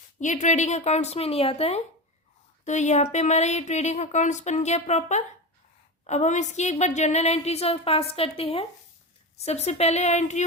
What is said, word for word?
ये trading accounts में नहीं आता है। तो यहाँ पे हमारा ये ट्रेडिंग अकाउंट्स बन गया प्रॉपर। अब हम इसकी एक बार जर्नल एंट्रीज और पास करते हैं। सबसे पहले एंट्री